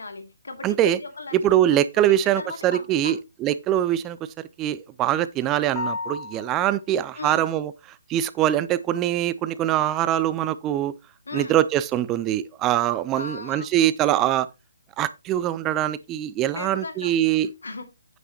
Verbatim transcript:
చేయాలి. కాబట్టి అంటే ప్రతి ఒక్కళ్ళ ఇప్పుడు లైఫ్‌లో లెక్కల పిల్లలతోనే విషయానికొచ్చేసరికి, పంపిస్తాం. లెక్కల విషయానికొచ్చేసరికి బాగా తినాలి అన్నప్పుడు ఎలాంటి హ్మ్. ఆహారము తీసుకోవాలి? అంటే కొన్ని, కొన్ని, కొన్ని ఆహారాలు మనకు హ్మ్. నిద్రొచ్చేస్తుంటుంది. ఆహ్, మన్ ఆ! మనిషి చాలా ఆహ్, యాక్టివ్‌గా ఉండడానికి ఎలాంటి ఖచ్చితంగా.